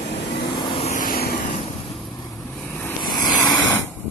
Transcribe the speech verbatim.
(no speech)